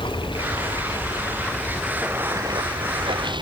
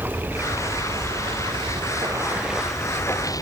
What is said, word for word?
(no speech)